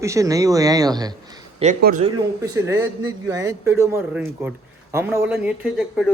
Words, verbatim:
ઓફિસે નહીં હોય અહીંયા હે એકવાર જોઈ લો ઓફિસે લઈ જ નહીં ગયો અહીંયા જ પડ્યો મારો રેનકોટ હમણાં ઓલાની એઠે જ એક પડ્યો